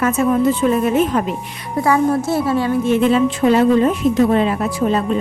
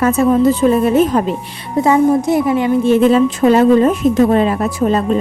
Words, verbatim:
কাঁচা গন্ধ চলে গেলেই হবে। তো তার মধ্যে এখানে আমি দিয়ে দিলাম ছোলাগুলো, সিদ্ধ করে রাখা ছোলাগুলো।